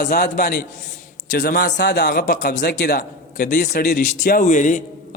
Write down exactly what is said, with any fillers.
ذات باندې چې زما سا د هغه په قبضه کې ده که دې سړي رښتیا ویلې